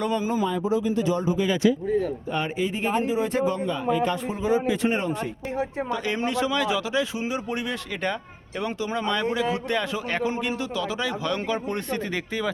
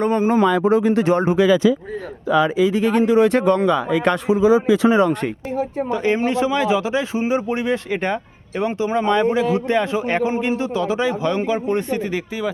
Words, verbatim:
জলমগ্ন মায়াপুরেও কিন্তু জল ঢুকে গেছে। আর এইদিকে কিন্তু রয়েছে গঙ্গা এই কাশফুলগুলোর পেছনের অংশেই। তো এমনি সময় যতটাই সুন্দর পরিবেশ এটা, এবং তোমরা মায়াপুরে ঘুরতে আসো, এখন কিন্তু ততটাই ভয়ঙ্কর পরিস্থিতি দেখতেই পাচ্ছ।